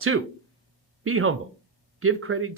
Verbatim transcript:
Two, be humble. Give credit